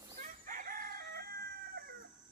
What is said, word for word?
(no speech)